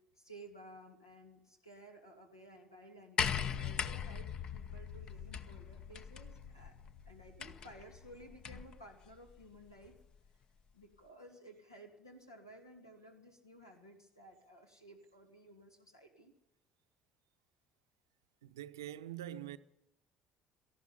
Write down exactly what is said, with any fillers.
stay warm and scare uh, away and wild animals. It also helps people to live in colder places. Uh, and I think fire slowly became a partner of human life because it helped them survive and develop these new habits that uh, shaped early human society. They came the invention